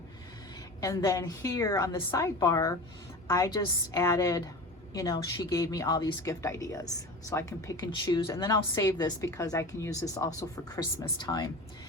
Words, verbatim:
And then here on the sidebar, I just added, you know, she gave me all these gift ideas. So I can pick and choose, and then I'll save this because I can use this also for Christmas time.